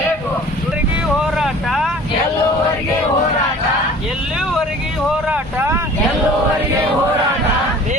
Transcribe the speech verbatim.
ಹೋರಾಟ ಎಲ್ಲುವರೆಗೆ ಹೋರಾಟ ಎಲ್ಲುವರೆಗೆ ಹೋರಾಟ ಎಲ್ಲುವರೆಗೆ ಹೋರಾಟ